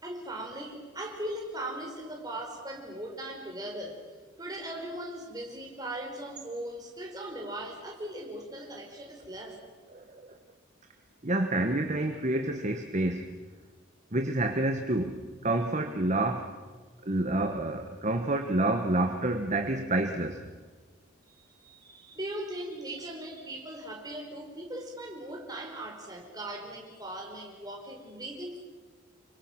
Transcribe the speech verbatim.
And family, I feel like families in the past spent more time together. Today, everyone is busy, parents on phones, kids on device. I feel emotional connection is less. Yeah, family time creates a safe space, which is happiness too. Comfort, laugh, love, uh, comfort, love, laughter, that is priceless. Do you think nature made people happier too? People spend more time outside, gardening, farming, walking, breathing.